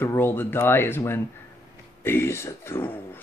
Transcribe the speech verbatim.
the roll of the die is when he's enthused.